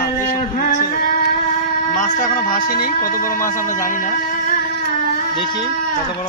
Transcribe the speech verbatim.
মাছটা এখনো ভাসেনি, কত বড় মাছ আমরা জানি না, দেখি কত বড়।